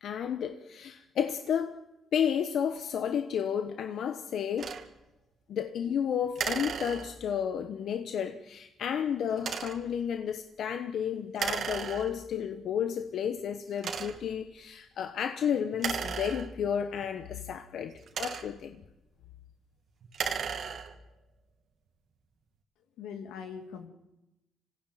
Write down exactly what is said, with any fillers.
And it's the pace of solitude, I must say, the ew of untouched uh, nature, and the humbling understanding that the world still holds places where beauty uh, actually remains very pure and sacred. What do you think? Well, I com-